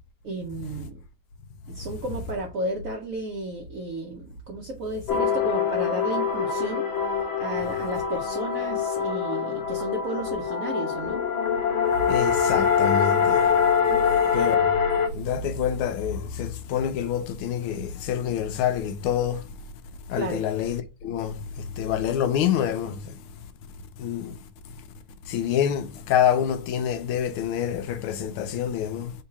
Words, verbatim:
eh, son como para poder darle, eh, ¿cómo se puede decir esto? Como para darle inclusión a, a las personas eh, que son de pueblos originarios, ¿no? Exactamente. Pero date cuenta, eh, se supone que el voto tiene que ser universal y todo ante claro. la ley debemos este, valer lo mismo, debemos, si bien cada uno tiene debe tener representación, digamos,